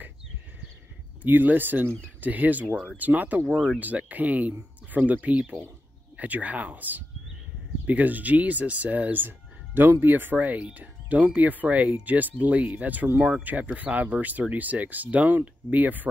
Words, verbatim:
book, you listen to his words, not the words that came from the people at your house. Because Jesus says, don't be afraid. Don't be afraid, just believe. That's from Mark chapter five, verse thirty-six. Don't be afraid.